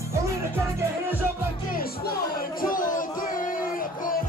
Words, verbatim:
Arena, gotta get hands up like this. One, two, three.